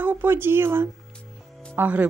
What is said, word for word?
його поділа? А гриб